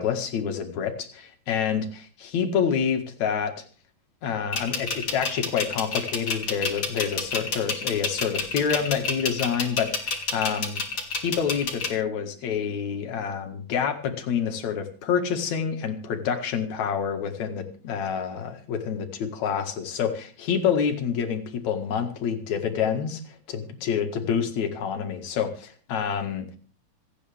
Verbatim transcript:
Douglas. He was a Brit, and he believed that uh, it, it's actually quite complicated. There's a there's a sort of a, a sort of theorem that he designed, but um, he believed that there was a um, gap between the sort of purchasing and production power within the uh, within the two classes. So he believed in giving people monthly dividends to to to boost the economy. So. Um,